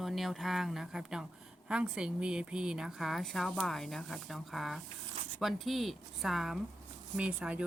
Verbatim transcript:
แนวทางนะคะพี่น้องห้างเซ็ง วี ไอ พี นะคะเช้าบ่ายนะคะพี่น้องคะวันที่สามเมษาย